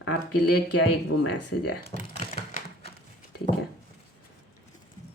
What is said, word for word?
आपके लिए क्या एक वो मैसेज है, ठीक है।